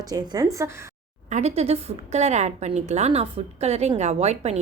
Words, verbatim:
Essence. அடுத்தது food colour add பண்ணிக்கலாம். நான் ஃபுட் கலரை இங்கே அவாய்ட் பண்ணி